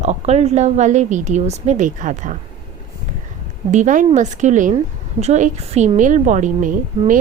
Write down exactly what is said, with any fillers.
Occult love वाले videos में देखा था। डिवाइन मस्कुलिन जो एक फीमेल बॉडी में मेल